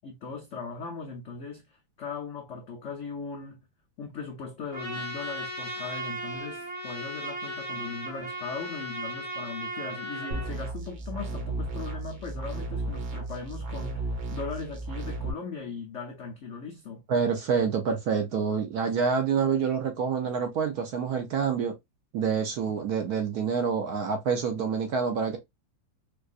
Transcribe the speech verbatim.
y todos trabajamos, entonces cada uno apartó casi un, un presupuesto de dos mil dólares por cabeza, entonces podéis hacer la cuenta con dos mil dólares cada uno y llevarlos para donde quieras. Y si se gasta un poquito más, tampoco es problema, pues solamente es que nos preparemos con dólares aquí desde Colombia y dale tranquilo, listo. Perfecto, perfecto. Allá de una vez yo lo recojo en el aeropuerto, hacemos el cambio de su, de- del dinero a, a pesos dominicanos para que